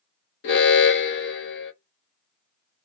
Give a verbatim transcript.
(no speech)